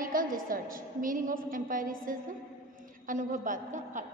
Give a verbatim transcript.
Research, meaning of empiricism, अनुभववाद का अर्थ।